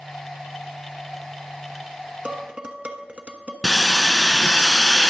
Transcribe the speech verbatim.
(no speech)